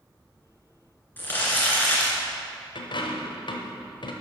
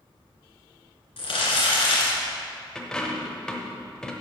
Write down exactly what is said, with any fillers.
(no speech)